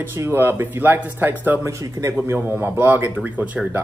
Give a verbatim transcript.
You, uh, if you like this type stuff, make sure you connect with me on, on my blog at Dorico Cherry dot com.